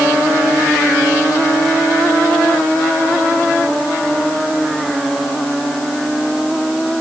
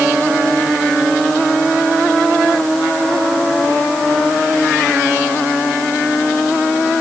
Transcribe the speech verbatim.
(no speech)